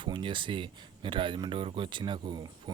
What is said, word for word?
phone చేసి మీరు రాజమండ్రి వరకు వచ్చి నాకు ఫోన్